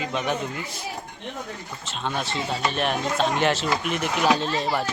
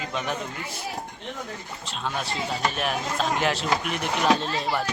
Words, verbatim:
बघा तुम्ही खूप छान अशी झालेली आहे आणि चांगली अशी उकली देखील आलेली आहे भाजी.